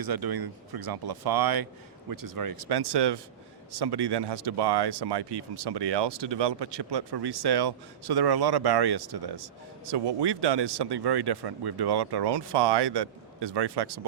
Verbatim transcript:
are doing, for example, a F I, which is very expensive. Somebody then has to buy some I P from somebody else to develop a chiplet for resale. So there are a lot of barriers to this. So what we've done is something very different. We've developed our own F I that is very flexible.